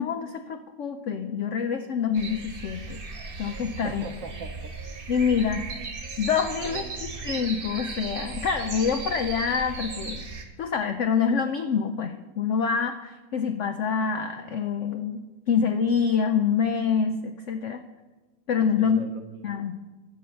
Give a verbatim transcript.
No, no se preocupe, yo regreso en dos mil diecisiete. Tengo que estar bien. Y mira, dos mil veinticinco, o sea, claro, me he ido por allá porque, tú sabes, pero no es lo mismo, pues. Uno va, que si pasa eh, quince días, un mes, etcétera, pero no es lo mismo.